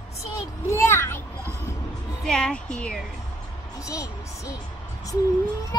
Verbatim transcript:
They're here.